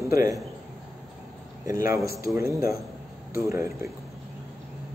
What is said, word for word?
ಅಂದರೆ ಎಲ್ಲ ವಸ್ತುಗಳಿಂದ ದೂರ ಇರಬೇಕು.